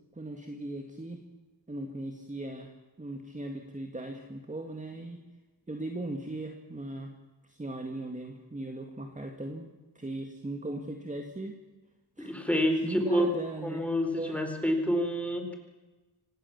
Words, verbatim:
quando eu cheguei aqui, eu não conhecia, não tinha habitualidade com o povo, né? E eu dei bom dia, uma senhorinha, eu lembro, me olhou com uma cara tão feia, assim, como se eu tivesse... Fez, tipo, nada, como né? se tivesse feito um...